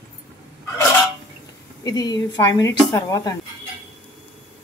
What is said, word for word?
ఇది five minutes తర్వాత అండి.